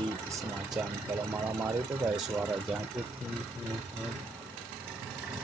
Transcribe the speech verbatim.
semacam kalau malam hari itu kayak suara jangkrik